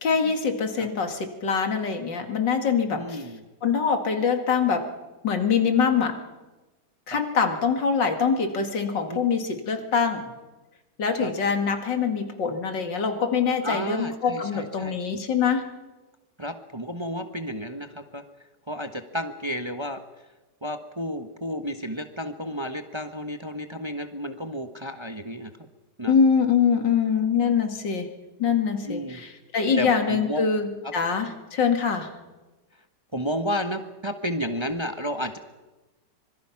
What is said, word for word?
แค่ ยี่สิบเปอร์เซค็นต์ รับ ต่อ สิบ ล้าน อะไรอย่างเงี้ย มันน่าจะมีแบอบ ืม คนต้องออกไปเลือกตั้งแบบเหมือน มินิมัม อะ คครัั้บ นต่ำต้องเท่าไร ต้องกี่เปอร์เซ็นต์ของอผู้ืม มีสิทธิ์เลือกตั้ง แล้วถคึงจะรับ นับให้มันมีผล อะไรอย่างเงี้ย เราก็ไม่แน่อใจา เรื่องขใ้อกำหนดตชร่ งนี้ ๆ ๆ ใช่ไหม? ครับ ผมก็มองว่าเป็นอย่างงั้นนะครับว่า เขาอาจจะตั้งเกณฑ์เลยว่า ว่าผู้ ผู้มีสิทธิ์เลือกตั้งต้องมาเลือกตั้งเท่านี้ ๆ ถ้าไม่งั้นมันก็โมฆะ อะไรอย่างงี้อะครับ เนอืาะ ม ๆ ๆ นั่นน่ะสิ นั่นน่ะสิ อืม แต่อีแตก่อย่างหนึ่งคผมมอง ือ จครับ ๋า เชิญค่ะ ผมมองว่านะ ถ้าเป็นอย่างนั้นน่ะ เราอาจจะ